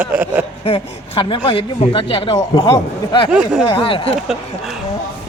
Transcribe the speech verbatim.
ขันแม่ก็เห็นอยู่หมดกระแจกเด้อ